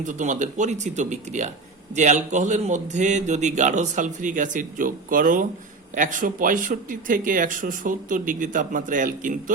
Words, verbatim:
কিন্তু তোমাদের পরিচিত বিক্রিয়া যে অ্যালকোহলের মধ্যে যদি গাঢ় সালফিউরিক অ্যাসিড যোগ করো একশো পঁয়ষট্টি থেকে একশো সত্তর ডিগ্রি তাপমাত্রা অ্যালকিন